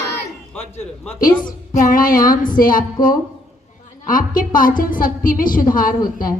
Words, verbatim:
इस प्राणायाम से आपको आपके पाचन शक्ति में सुधार होता है।